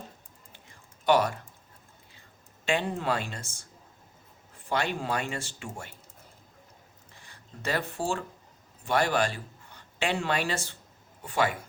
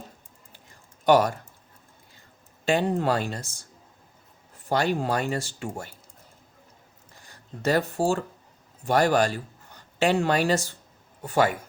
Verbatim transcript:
और ten minus five minus two Y. Therefore y value ten minus five